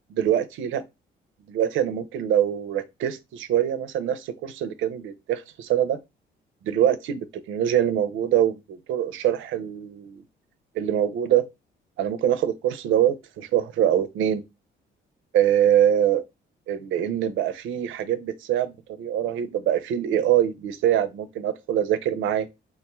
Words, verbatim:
دلوقتي لأ، دلوقتي أنا ممكن لو ركّزت شوية مثلًا نفس الكورس اللي كان بيتاخد في سَنة ده، دلوقتي بالتكنولوجيا اللي موجودة وبطرق الشرح ال اللي موجودة، أنا ممكن آخد الكورس دوّة في شهر أو اتنين آآ، لإن بقى في حاجات بتساعد بطريقة رهيبة، بقى في الAI بيساعد، ممكن أدخل أذاكر معاه.